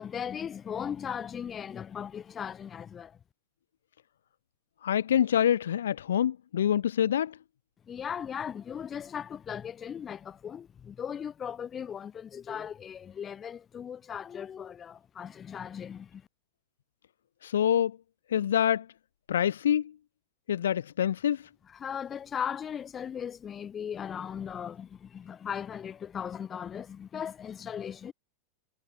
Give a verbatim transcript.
There is home charging and uh, public charging as well. I can charge it at home. Do you want to say that? Yeah, yeah, you just have to plug it in like a phone. Though you probably want to install a level two charger for uh, faster charging. So, is that pricey? Is that expensive? Uh, the charger itself is maybe around uh, five hundred to one thousand dollars plus installation.